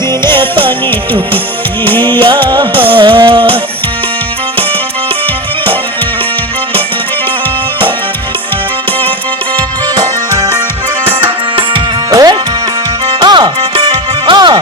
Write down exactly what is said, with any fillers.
দিলে পানি টুকিয়া হয়